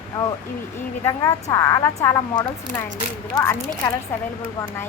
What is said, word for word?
ఈ ఈ విధంగా చాలా చాలా మోడల్స్ ఉన్నాయండి. ఇందులో అన్ని కలర్స్ అవైలబుల్గా ఉన్నాయి.